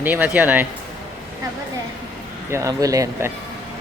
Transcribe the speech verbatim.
นี่มาเที่ยวไหนอัมเบอร์แลนด์เที่ยวอัมเบอร์แลนด์ไป